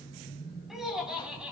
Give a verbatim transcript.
(no speech)